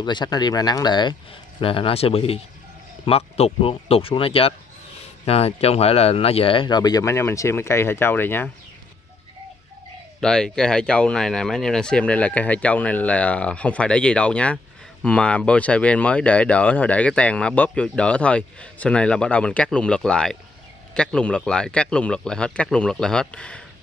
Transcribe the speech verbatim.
Cây sách nó đem ra nắng để là nó sẽ bị mất tụt luôn, tụt xuống nó chết à, chứ không phải là nó dễ. Rồi bây giờ mấy anh em mình xem cái cây hải châu này nhá. Đây cây hải châu này nè, mấy anh em đang xem đây là cây hải châu này là không phải để gì đâu nhá, mà bonsai ven mới để đỡ thôi, để cái tàn mà bóp cho đỡ thôi. Sau này là bắt đầu mình cắt lùng lật lại, cắt lùng lật lại, cắt lùng lật lại hết, cắt lùng lật lại hết.